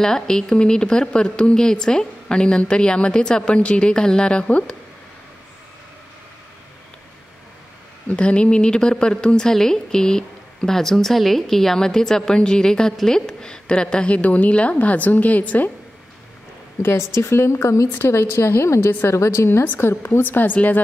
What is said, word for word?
ला एक मिनिटभर परतून घ्यायचं आहे आणि नंतर यामध्येच आपण जिरे घालणार आहोत। धने मिनिटभर परतून झाले की भाजून झाले की यामध्येच आपण जिरे घातलेत। तर आता हे दोन्हीला भाजून घ्यायचं आहे। गॅसची फ्लेम कमीच ठेवायची आहे म्हणजे सर्व जिन्नस खरपूस भाजल्या जातात।